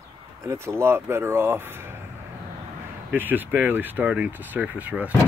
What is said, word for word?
and it's a lot better off. It's just barely starting to surface rust.